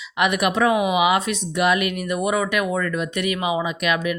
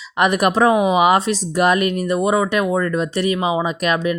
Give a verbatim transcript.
அதுக்கப்புறம் ஆஃபீஸ் காலி, நீ இந்த ஊரை விட்டே ஓடிடுவ தெரியுமா உனக்கு அப்படின்னு